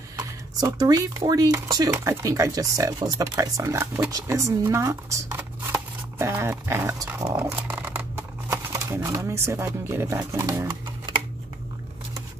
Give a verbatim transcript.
So three forty-two, I think I just said, was the price on that, which is not bad at all. Okay, now let me see if I can get it back in there.